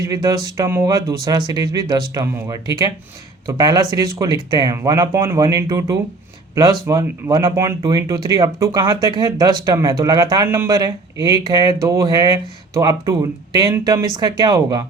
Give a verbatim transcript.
भी दस टर्म होगा, दूसरा सीरीज भी दस टर्म होगा, ठीक है। तो पहला सीरीज को लिखते हैं one upon one into two plus one one upon two into three, up to कहाँ तक है, दस टर्म है तो लगातार नंबर है, एक है, दो है, तो अप टू टेन टर्म इसका क्या होगा,